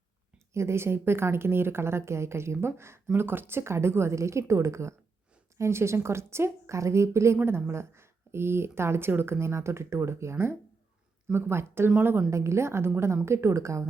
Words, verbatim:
ഏകദേശം ഇപ്പോൾ കാണിക്കുന്ന ഈ ഒരു കളറൊക്കെ ആയി കഴിയുമ്പോൾ നമ്മൾ കുറച്ച് കടുകും അതിലേക്ക് ഇട്ട് കൊടുക്കുക. അതിനുശേഷം കുറച്ച് കറിവേപ്പിലയും കൂടെ നമ്മൾ ഈ താളിച്ച് കൊടുക്കുന്നതിനകത്തോട്ട് ഇട്ട് കൊടുക്കുകയാണ്. നമുക്ക് വറ്റൽമുളക് ഉണ്ടെങ്കിൽ അതും കൂടെ നമുക്ക് ഇട്ട് കൊടുക്കാവുന്നതാണ്.